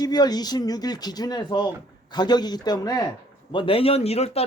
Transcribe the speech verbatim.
십이월 이십육일 기준에서 가격이기 때문에 뭐 내년 일월 달에